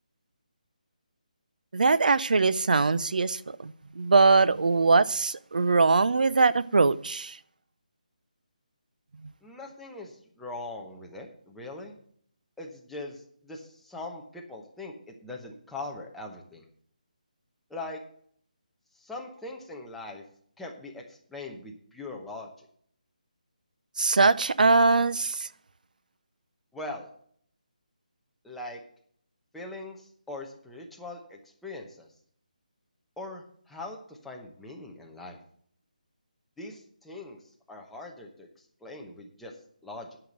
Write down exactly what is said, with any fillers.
That actually sounds useful. But what's wrong with that approach? Nothing is wrong with it, really. It's just that some people think it doesn't cover everything. Like, some things in life can't be explained with pure logic. Such as. Well, like feelings or spiritual experiences, or how to find meaning in life. These things are harder to explain with just logic.